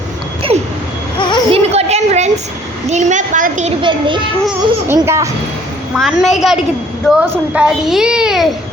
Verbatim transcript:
దీన్ని కొట్టాను ఫ్రెండ్స్, దీని మీద బాగా తీరిపోయింది. ఇంకా మా అన్నయ్య గారికి డోస్ ఉంటుంది.